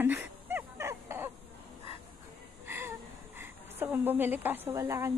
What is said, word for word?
Gusto kong bumili kaso wala ka